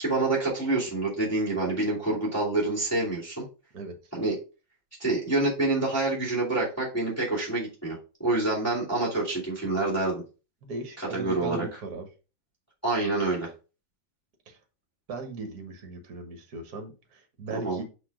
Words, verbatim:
ki bana da katılıyorsundur. Dediğin gibi hani bilim kurgu dallarını sevmiyorsun. Evet. Hani işte yönetmenin de hayal gücüne bırakmak benim pek hoşuma gitmiyor. O yüzden ben amatör çekim filmler derdim. Değişik kategori olarak. Karar. Aynen öyle. Ben geleyim üçüncü filmi istiyorsan. Belki tamam.